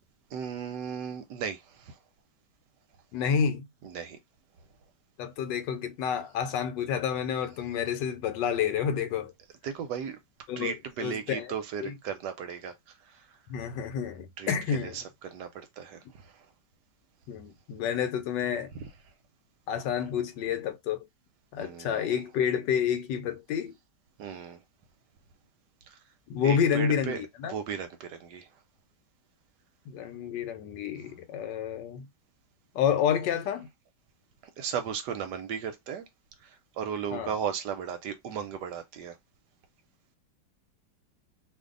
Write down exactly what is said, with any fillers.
हम्म, नहीं। नहीं। नहीं। तब तो देखो कितना आसान पूछा था मैंने और तुम मेरे से बदला ले रहे हो, देखो। देखो भाई, तो ट्रीट सोचते मिलेगी हैं तो फिर कि करना पड़ेगा। ट्रीट के लिए सब करना पड़ता है। मैंने तो तुम्हें आसान पूछ लिए तब तो। अच्छा, हम्म। एक पेड़ पे एक ही पत्ती, हम्म। वो एक भी रंग पेड़ पे, बिरंगी है ना? वो भी रंग बिरंगी। रंग बिरंगी। अ, और और क्या था? सब उसको नमन भी करते हैं, और वो लोगों का हाँ। हौसला बढ़ाती है, उमंग बढ़ाती है।